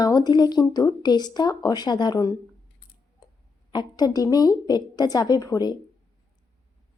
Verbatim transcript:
নাও দিলে কিন্তু টেস্টটা অসাধারণ। একটা ডিমেই পেটটা যাবে ভরে।